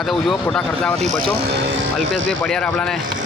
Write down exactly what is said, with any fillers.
તો જો ખોટા ખર્ચાવાથી બચો. અલ્પેશભાઈ પડિયાર આપણાને